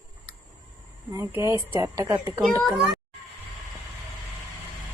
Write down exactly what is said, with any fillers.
Guys ചട്ട കത്തിക്കൊണ്ടിരിക്കുന്നു.